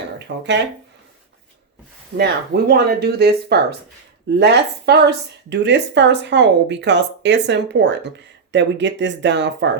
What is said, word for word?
Okay? Now, we want to do this first. Let's first do this first hole because it's important that we get this done first.